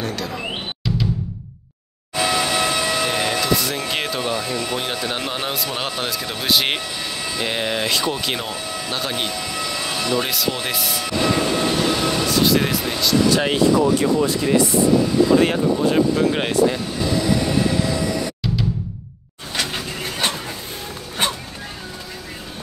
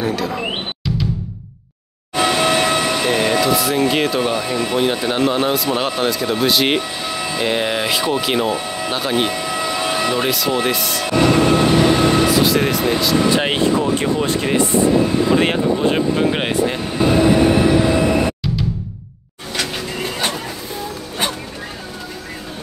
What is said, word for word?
なんていうの、えー、突然ゲートが変更になって何のアナウンスもなかったんですけど、無事、えー、飛行機の中に乗れそうです。そしてですね、ちっちゃい飛行機方式です。これで約ごじゅっぷんぐらいですね。